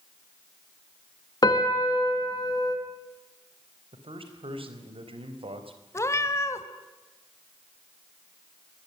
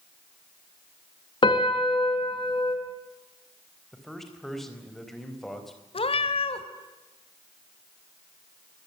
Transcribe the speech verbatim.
The first person in the dream thought,